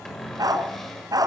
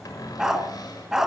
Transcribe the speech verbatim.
(no speech)